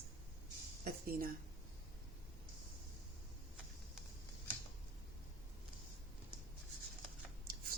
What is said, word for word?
Athena.